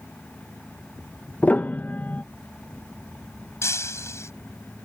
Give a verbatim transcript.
(no speech)